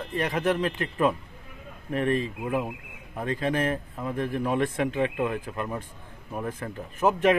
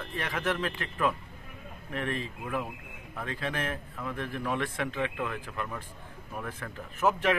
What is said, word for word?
এক হাজার মেট্রিক টনের এই গোডাউন, আর এখানে আমাদের যে নলেজ সেন্টার একটা হয়েছে, ফার্মার্স নলেজ সেন্টার, সব জায়গায়